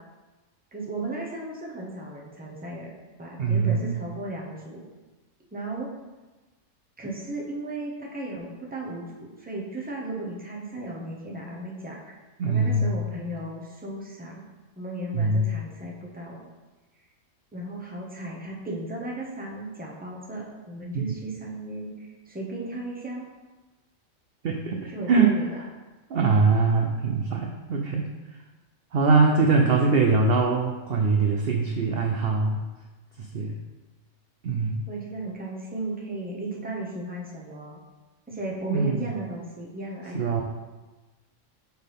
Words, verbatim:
可是我们那个项目是很少人参赛的，吧，原本是超过两组，然后可是因为大概有不到五组，所以就算如果你参赛了，你也可以拿安慰奖。然后那个时候我朋友受伤，我们原本是参赛不到的，然后好彩他顶着那个山，脚包着，我们就去上面随便跳一下，就可以了。啊，明白，OK。好啦，今天很高兴可以聊到关于你的兴趣爱好这些，嗯。我也觉得很高兴可以理解到你喜欢什么，而且我们有一样的东西，一样的爱好。是哦。